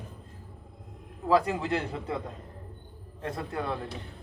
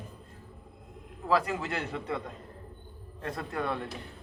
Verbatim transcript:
ওয়াসিম বুঝে সত্যি কথা, এই সত্যি কথা বলেছে।